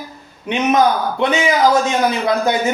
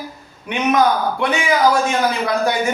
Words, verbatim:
ನಿಮ್ಮ ಕೊನೆಯ ಅವಧಿಯನ್ನು ನೀವು ಕಾಣ್ತಾ ಇದ್ದೀರಿ.